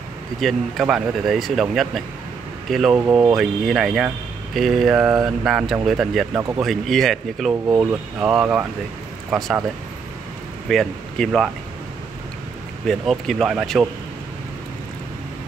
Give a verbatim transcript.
Tuy nhiên các bạn có thể thấy sự đồng nhất này, cái logo hình như này nhá, cái uh, nan trong lưới tản nhiệt nó có cái hình y hệt như cái logo luôn đó, các bạn thấy quan sát đấy. Viền kim loại, viền ốp kim loại mạ chôm.